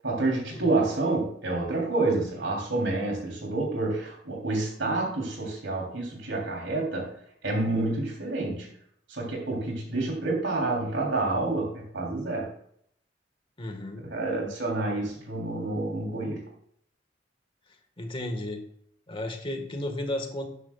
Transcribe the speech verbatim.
Fator de titulação é outra coisa, assim, "Ah, sou mestre, sou doutor". O o status social que isso te acarreta é muito diferente. Só que o que te deixa preparado para dar aula é quase zero. Uhum. Eh, adicionar isso no no no currículo. Entendi. Acho que que no fim das contas